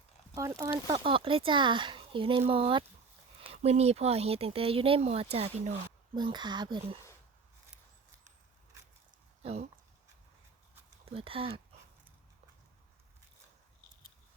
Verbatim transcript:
อ่อนๆตะเอๆเลยจ้าอยู่ในมอสมือนี้พ่อเห็ดตั้งแต่อยู่ในมอสจ้าพี่น้องเบื้องขาเบิ่นเอาตัวทาก